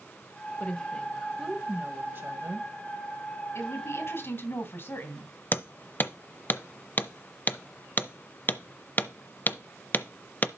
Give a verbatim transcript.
But if they could know each other, it would be interesting to know for certain.